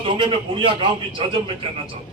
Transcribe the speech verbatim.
होंगे। मैं पुनिया गांव की जजम में कहना चाहता हूँ,